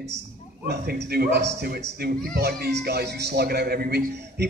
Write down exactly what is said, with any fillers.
It's nothing to do with us two, it's to do with people like these guys who slog it out every week. People